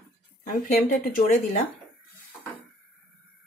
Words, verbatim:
আমি ফ্লেমটা একটু জোরে দিলাম।